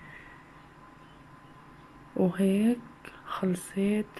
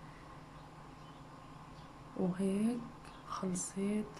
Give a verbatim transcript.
وهيك خلصت